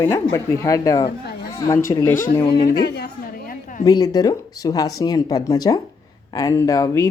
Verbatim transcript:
But we had మంచి రిలేషనే ఉండింది. వీళ్ళిద్దరూ Suhasini and Padmaja. And we